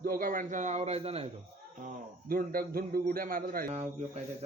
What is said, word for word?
दोघा माणसाला आवरायचा नाही तो धुंड धुंडू गुड्या मारत राहील.